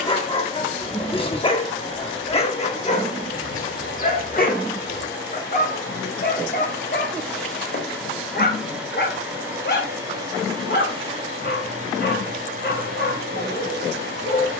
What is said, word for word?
(no speech)